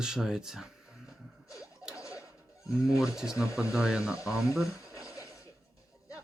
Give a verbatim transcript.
Лишається. Мортіс нападає на Амбер.